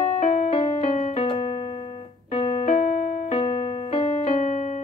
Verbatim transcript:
(no speech)